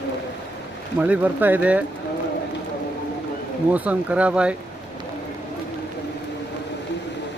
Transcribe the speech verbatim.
ಮಳೆ ಬರ್ತಾ ಇದೆ, ಮೋಸಮ್ ಖರಾಬಾಯ್.